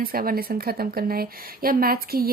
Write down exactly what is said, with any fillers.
का one lesson खत्म करना है या मैथ्स की